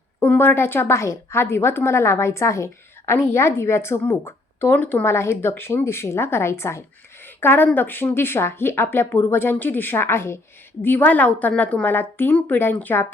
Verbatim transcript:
उंबरठ्याच्या बाहेर हा दिवा तुम्हाला लावायचा आहे आणि या दिव्याचं मुख तोंड तुम्हाला हे दक्षिण दिशेला करायचं आहे, कारण दक्षिण दिशा ही आपल्या पूर्वजांची दिशा आहे. दिवा लावताना तुम्हाला तीन पिढ्यांच्या